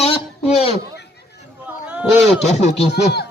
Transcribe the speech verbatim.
哦，哦，这是给死。